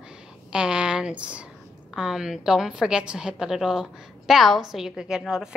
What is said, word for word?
And um, don't forget to hit the little bell so you could get notifications.